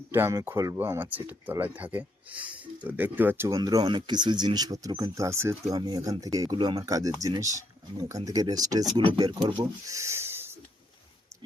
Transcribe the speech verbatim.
এটা আমি খুলবো, আমার সিটের তলায় থাকে। তো দেখতে পাচ্ছ বন্ধুরা অনেক কিছু জিনিসপত্র কিন্তু আছে। তো আমি এখান থেকে এগুলো আমার কাজের জিনিস, আমি এখান থেকে রেস্টেসগুলো বের করব।